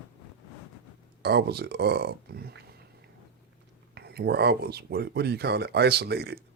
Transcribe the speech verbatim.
I was uh, where I was, what what do you call it? Isolated.